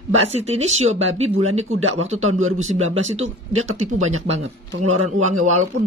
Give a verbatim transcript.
Mbak Siti ini shio babi bulannya kuda waktu tahun dua ribu sembilan belas itu dia ketipu banyak banget. Pengeluaran uangnya walaupun